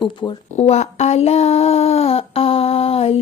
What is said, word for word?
উপর। ওয়া আলা আল